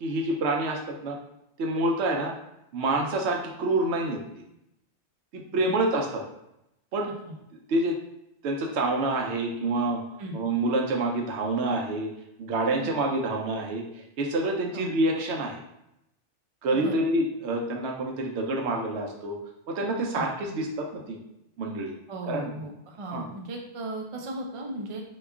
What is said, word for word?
की ही जी प्राणी असतात ना, ते मूळतः आहे ना, माणसासारखी क्रूर नाहीयेत ती. ती प्रेमळच असतात. पण हं, हं. ते जे त्यांचं चावणं आहे किंवा हं. अ, मुलांच्या मागे धावणं आहे, गाड्यांच्या मागे धावणं आहे, हे सगळं त्यांची हो. रिएक्शन आहे. बरं. कधीतरी अ, त्यांना कोणीतरी दगड मारलेला असतो. मग त्यांना ते हं. सारखेच दिसतात ना ती मंडळी. हो, कारण हो. हां, हां. म्हणजे क कसं होतं म्हणजे